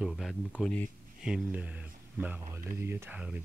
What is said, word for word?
صحبت میکنی. این مقاله دیگه تقریبا